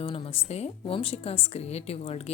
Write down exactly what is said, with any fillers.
ನಮಸ್ತೆ, ಓಂ ಶಿಕಾಸ್ ಕ್ರಿಯೇಟಿವ್ ವರ್ಲ್ಡ್ಗೆ